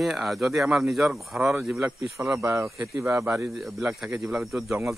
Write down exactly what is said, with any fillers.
যদি আমাৰ নিজৰ ঘৰৰ যিবিলাক পিছফালৰ খেতি বা বাৰীবিলাক থাকে, যিবিলাক য'ত জংঘল